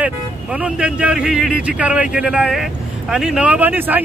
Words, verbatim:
म्हणून त्यांच्यावर ही ईडीची कारवाई केलेली आहे आणि नवाबांनी सांगितलं